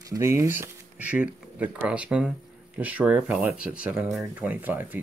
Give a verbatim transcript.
These shoot the Crosman Destroyer pellets at seven hundred twenty-five feet